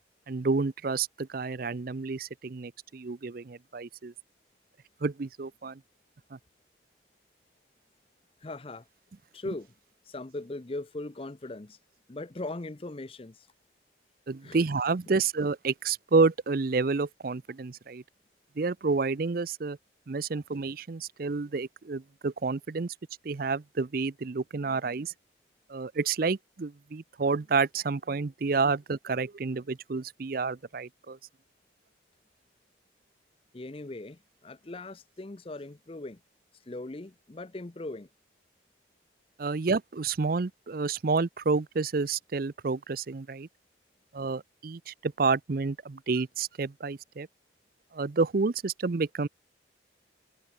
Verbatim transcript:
And don't trust the guy randomly sitting next to you giving advices. It would be so fun. Haha, true. Some people give full confidence, but wrong informations. They have this uh, expert uh, level of confidence, right? They are providing us uh, misinformation. Still, the ex- uh, the confidence which they have, the way they look in our eyes, uh, it's like we thought that some point they are the correct individuals, we are the right person. Anyway, at last things are improving. Slowly, but improving. Uh, yep, small uh, small progress is still progressing, right? Uh, each department updates step by step. Uh, the whole system becomes